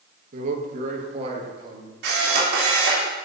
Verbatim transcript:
They looked very quiet, Tom.